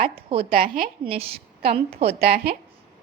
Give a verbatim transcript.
होता है, निष्कंप होता है।